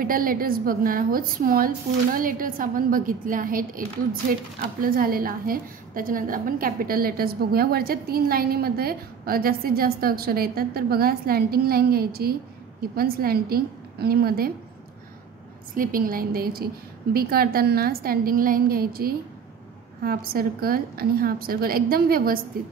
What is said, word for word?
Capital letters बघणार आहोत. Small पूर्ण लेटर्स आपण बघितले आहेत, ए टू झेड आपलं झालेलं आहे. त्याच्यानंतर आपण कॅपिटल लेटर्स बघूया. वरच्या तीन लाईनीमध्ये जास्तीत जास्त अक्षर येतात. तर बघा, स्लॅन्टिंग लाईन घ्यायची, ही पण स्लॅन्टिंग, आणि मध्ये स्लिपिंग लाईन द्यायची. बी काढताना स्टँडिंग लाईन घ्यायची, हाफ सर्कल आणि हाफ सर्कल, एकदम व्यवस्थित.